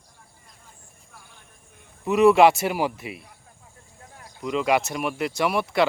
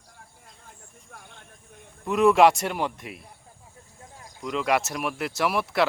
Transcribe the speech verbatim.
পুরো গাছের মধ্যেই পুরো গাছের মধ্যে চমৎকার